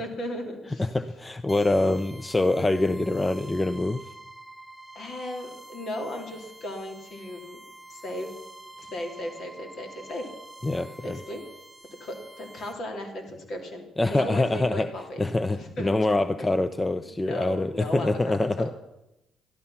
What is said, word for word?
What, um, so how are you gonna get around it? You're gonna move? Um, no, I'm just going to save, save, save, save, save, save, save, save. Yeah, fair. Basically, have to, cl- to cancel that Netflix subscription. No more takeaway coffee. No more avocado toast. You're out No, of no avocado toast.